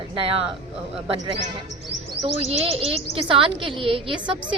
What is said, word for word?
नया बन रहे हैं। तो ये एक किसान के लिए ये सबसे